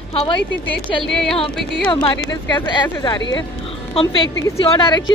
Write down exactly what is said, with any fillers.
हवा इतनी तेज चल रही है यहाँ पे कि हमारी नस कैसे ऐसे जा रही है, हम फेंकते किसी और डायरेक्शन